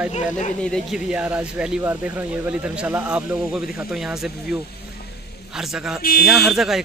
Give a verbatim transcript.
मैंने भी नहीं देखी थी यार, आज पहली बार देख रहा हूँ ये वाली धर्मशाला। आप लोगों को भी दिखाता हूँ यहाँ से व्यू। हर जगह यहाँ हर जगह